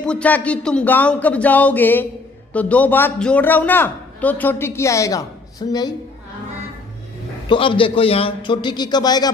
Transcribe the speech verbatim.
पूछा कि तुम गांव कब जाओगे, तो दो बात जोड़ रहा हूं ना, तो छोटी की आएगा। समझ आई? तो अब देखो यहाँ छोटी की कब आएगा?